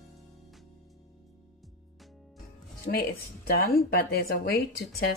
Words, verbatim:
To me it's done, but there's a way to test